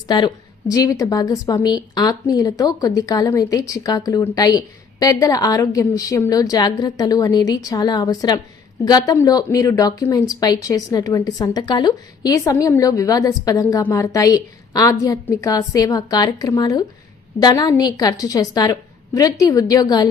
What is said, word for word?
ఇస్తారు. జీవిత భాగస్వామి ఆత్మీయులతో కొద్ది కాలమైతే చికాకులు ఉంటాయి. పెద్దల ఆరోగ్యం విషయంలో జాగ్రత్తలు అనేది చాలా అవసరం. గతంలో మీరు డాక్యుమెంట్స్ పై చేసినటువంటి సంతకాలు ఈ సమయంలో వివాదాస్పదంగా మారతాయి. ఆధ్యాత్మిక సేవా కార్యక్రమాలు ధనాన్ని ఖర్చు చేస్తారు. వృత్తి ఉద్యోగాలు